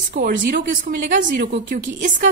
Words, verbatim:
score zero किसको मिलेगा, zero को, क्योंकि इसका